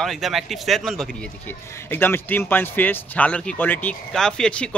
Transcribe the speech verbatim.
एकदम एक्टिव सेहतमंद बकरी है। देखिए एकदम स्ट्रीम पंच फेस, झालर की क्वालिटी काफ़ी अच्छी